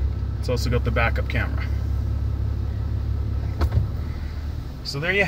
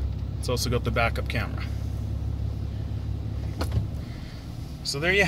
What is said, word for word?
It's also got the backup camera. So there you